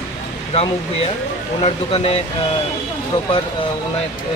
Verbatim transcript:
রামু ভুইয়া, ওনার দোকানে প্রপার ওনার